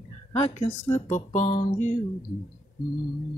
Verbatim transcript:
I can slip up on you. Mm-hmm.